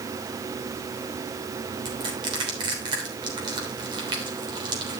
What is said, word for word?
(no speech)